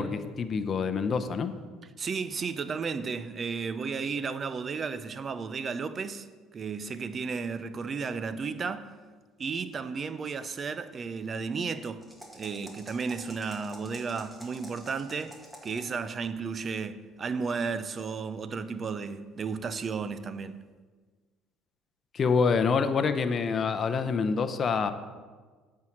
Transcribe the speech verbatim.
porque es típico de Mendoza, ¿no? Sí, sí, totalmente. Eh, voy a ir a una bodega que se llama Bodega López, que sé que tiene recorrida gratuita, y también voy a hacer eh, la de Nieto, eh, que también es una bodega muy importante, que esa ya incluye almuerzo, otro tipo de degustaciones también. Qué bueno. Ahora, ahora que me hablas de Mendoza,